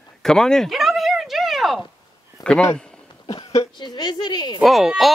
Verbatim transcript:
Come on in. Get over here in jail. Come on. She's visiting. Whoa. Oh.